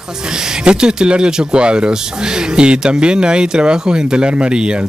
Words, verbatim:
José. Esto es telar de ocho cuadros y también hay trabajos en telar María.